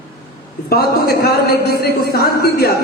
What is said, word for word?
इस बातों के कारण एक दूसरे को शांति दिया।